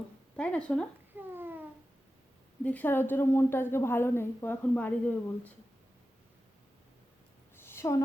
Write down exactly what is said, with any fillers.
তাই না সোনা? দীক্ষার ওর মনটা আজকে ভালো নেই, ও এখন বাড়ি যাবে বলছে।